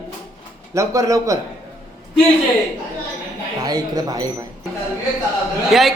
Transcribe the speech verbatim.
लवकर लवकर काय इकडे भाई भाई